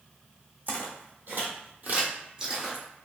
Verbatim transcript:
(no speech)